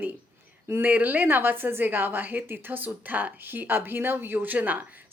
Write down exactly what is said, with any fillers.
नेरले नावाचं जे गाव आहे तिथं सुद्धा ही अभिनव योजना